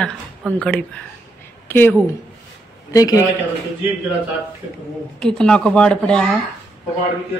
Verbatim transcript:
पंखड़ी पे केहू देखिए कितना कबाड़ पड़ा है।